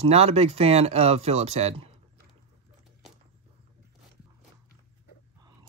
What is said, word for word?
Not a big fan of Phillips head.